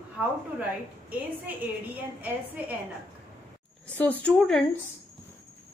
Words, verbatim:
How to write A से A D and A से ऐनक. So students,